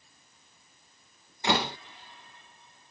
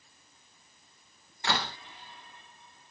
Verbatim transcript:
(no speech)